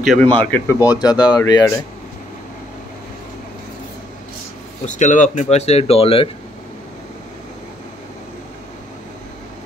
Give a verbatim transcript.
कि अभी मार्केट पे बहुत ज़्यादा रेयर है। उसके अलावा अपने पास है डॉलर,